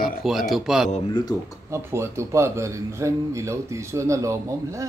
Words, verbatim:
ผัวตัวป้าลมลุตุกผัวตัวป้าเบรินเร่งอีเหลาตีส่วนน่ะลมอมแล้ว